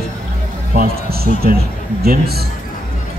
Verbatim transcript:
Fast shooter James